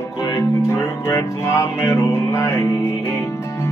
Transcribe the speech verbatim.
Quick and true, grab my middle lane.